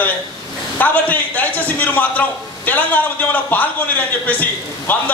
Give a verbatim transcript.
కాబట్టి దయచేసి మీరు మాత్రం తెలంగాణ ఉద్యమంలో పాల్గొని అని చెప్పేసి వంద